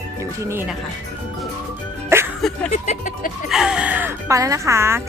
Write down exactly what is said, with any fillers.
อยู่ที่นี่นะคะ ไปแล้วนะคะ